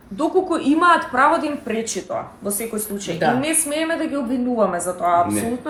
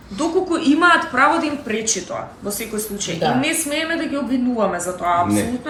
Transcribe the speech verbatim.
Доколку имаат право да им пречи тоа, во секој случај. Да. И не смееме да ги обвинуваме за тоа, апсолутно